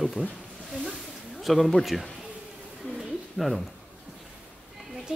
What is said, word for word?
Open. Staat er een bordje? Nee. Nou dan.